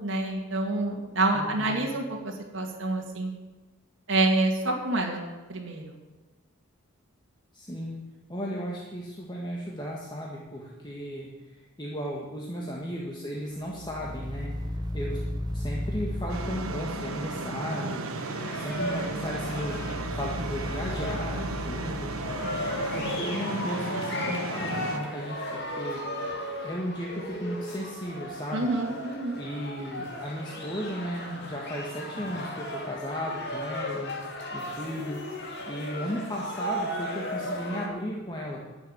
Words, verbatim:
Né, então, a analisa um pouco a situação, assim, eh, só com ela, primeiro. Sim. Olha, eu acho que isso vai me ajudar, sabe, porque igual os meus amigos, eles não sabem, né, eu sempre falo que eu não gosto de aniversário, sempre no aniversário, assim, eu falo que vou viajar e tudo, porque eu não gosto de ser comparado com muita gente, porque é um dia que eu fico muito sensível, sabe. Uhum, uhum. E a minha esposa, né, já faz sete anos que eu tô casado com ela e tudo, e ano passado foi que eu consegui me abrir com ela.